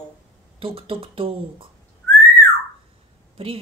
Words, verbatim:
Тук-тук-тук. Привет.